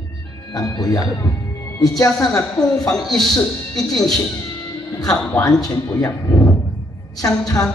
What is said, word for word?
但不一样，你加上了攻防一式一进去，它完全不一样，相差